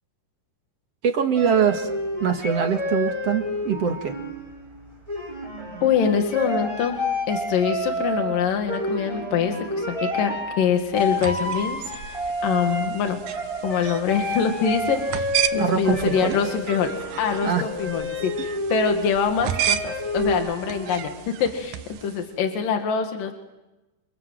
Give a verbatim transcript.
¿Qué comidas nacionales te gustan y por qué? Uy, en este momento estoy súper enamorada de una comida de mi país, de Costa Rica, que es el rice and beans. Am, bueno, como el nombre lo dice, en Arroz con español sería arroz y frijoles. frijoles. Arroz con Ah, frijoles, sí. Pero lleva más cosas, o sea, el nombre engaña. Entonces, es el arroz y los